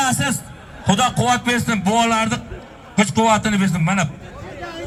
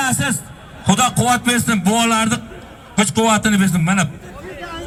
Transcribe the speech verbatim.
Xudo quvvat bersin, buvalarni kuch quvvatini bersin. Mana